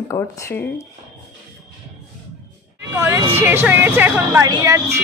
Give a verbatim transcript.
করছি। কলেজ শেষ হয়ে গেছে, এখন বাড়ি যাচ্ছি।